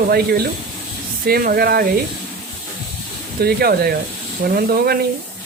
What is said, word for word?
तो वाई की value same अगर आ गई तो ये क्या हो जाएगा, वन वन तो होगा नहीं।